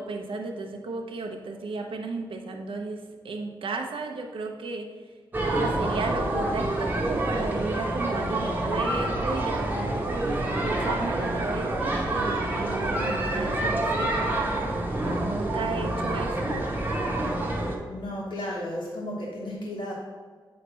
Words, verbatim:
pensando, entonces como que ahorita estoy apenas empezando en casa. Yo creo que, que sería lo correcto como para vivir a como nunca he hecho eso. No, claro, es como que tienes que ir a